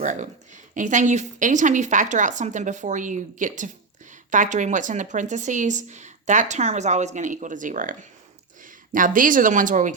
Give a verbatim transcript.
grow. Anything you, anytime you factor out something before you get to factoring what's in the parentheses, that term is always going to equal to zero. Now, these are the ones where we